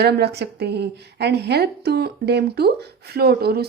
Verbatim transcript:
गर्म रख सकते हैं and help to them to float, और